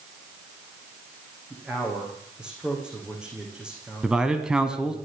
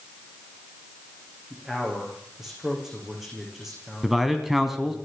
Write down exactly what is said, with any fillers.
the hour, the strokes of which he had just found. Divided counsel